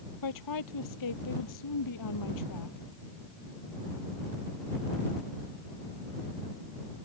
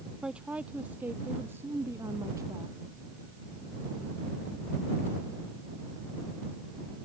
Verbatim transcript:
If I tried to escape, they would soon be on my track.